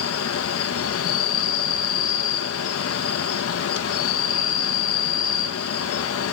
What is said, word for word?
(no speech)